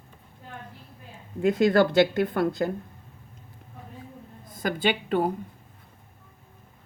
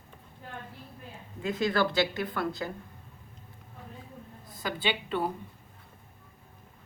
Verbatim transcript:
This is objective function subject to